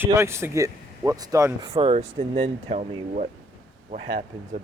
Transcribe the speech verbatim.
She likes to get what's done first and then tell me what what happens about